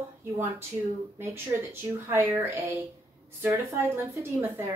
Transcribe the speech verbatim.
You want to make sure that you hire a certified lymphedema therapist